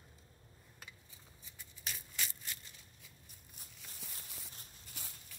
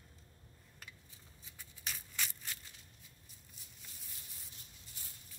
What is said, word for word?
(no speech)